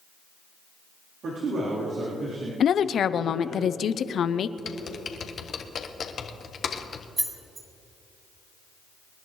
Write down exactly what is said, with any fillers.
For two hours of fishing. Another terrible moment that is due to come make...